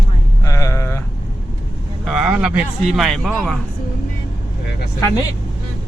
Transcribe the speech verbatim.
เออแต่ว่าเราเผ็ดสีใหม่บ่วะคันนี้